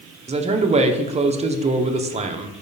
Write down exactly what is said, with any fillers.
As I turned away, he closed his door with a slam.